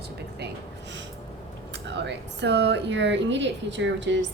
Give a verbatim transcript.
It's a big thing. All right, so your immediate future, which is